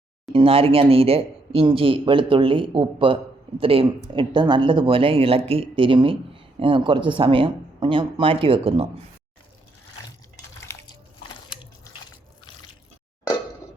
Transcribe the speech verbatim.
നാരങ്ങ നീര്, ഇഞ്ചി, വെളുത്തുള്ളി, ഉപ്പ് ഇത്രയും ഇട്ട് നല്ലതുപോലെ ഇളക്കി തിരുമ്മി കുറച്ച് സമയം ഞാൻ മാറ്റി വെക്കുന്നു.